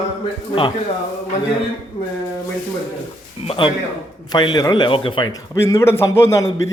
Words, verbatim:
Final year അല്ലേ? Okay, fine. അപ്പോൾ ഇന്നിവിടെ സംഭവം എന്താണ്?